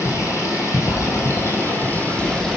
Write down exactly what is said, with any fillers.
(no speech)